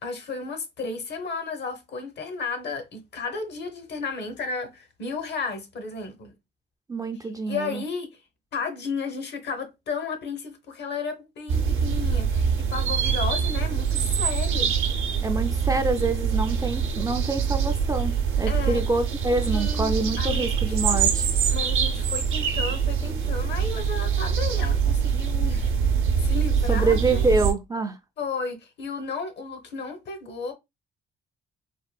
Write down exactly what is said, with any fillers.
acho que foi umas três semanas, ela ficou internada e cada dia de internamento era mil reais, por exemplo. Muito E dinheiro. aí, tadinha, a gente ficava tão apreensivo porque ela era bem pequenininha. E parvovirose, né, é muito sério. É muito sério, às vezes não tem, não tem salvação. É É, perigoso mesmo, corre muito aí, risco de morte. mas a gente foi tentando, foi tentando, aí hoje ela tá bem, ela conseguiu se livrar. Sobreviveu. Ah, Foi. E o não, o Luke não pegou